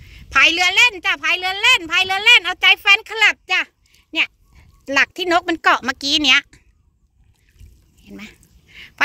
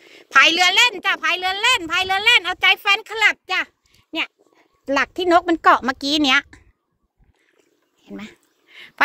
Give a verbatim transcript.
พายเรือเล่นจ้ะพายเรือเล่นพายเรือเล่นเอาใจแฟนคลับจ้ะเนี่ยหลักที่นกมันเกาะเมื่อกี้เนี้ยเห็นไหม